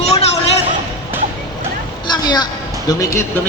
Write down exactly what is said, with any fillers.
Una ulit. Lang iya. Dumikit, dumikit.